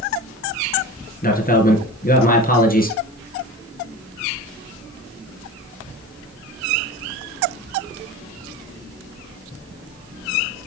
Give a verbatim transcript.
Doctor Feldman, you have my apologies.